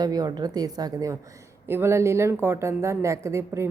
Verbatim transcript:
ਵੀ order ਦੇ ਸਕਦੇ ਹੋ। ਇਹ ਵਾਲਾ ਲਿਨਨ ਕਾਟਨ ਦਾ ਨੈਕ ਦੇ ਉੱਪਰ